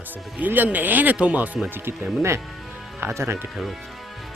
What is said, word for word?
일 년 내내 도마 없으면 짓기 때문에 하자란 게 별로 없어요.